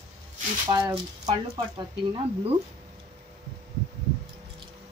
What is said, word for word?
ಈ ಪಲ್ಲು ಪಾಟ್ பார்த்தீங்கன்னா ಬ್ಲೂ